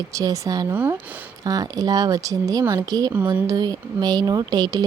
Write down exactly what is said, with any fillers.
చేశాను. ఇలా వచ్చింది మనకి ముందు మెయిన్ టైటిల్